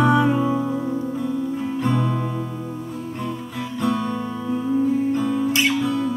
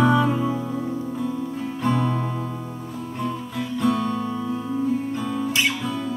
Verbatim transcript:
(no speech)